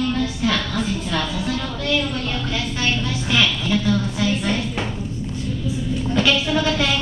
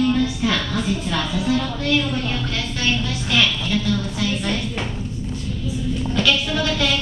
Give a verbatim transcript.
本日は笹六へおご利用くださいましてありがとうございます。お客様方へ